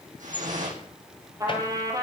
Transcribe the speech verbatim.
(no speech)